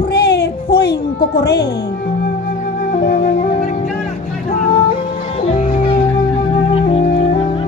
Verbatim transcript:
Re poing kokore.